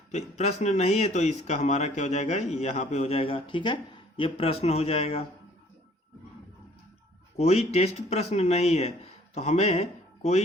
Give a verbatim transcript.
तो प्रश्न नहीं है तो इसका हमारा क्या हो जाएगा, यहाँ पे हो जाएगा। ठीक है, ये प्रश्न हो जाएगा। कोई टेस्ट प्रश्न नहीं है तो हमें कोई